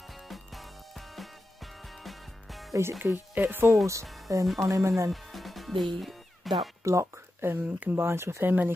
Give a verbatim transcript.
basically it falls um, on him, and then the that block um, combines with him, and he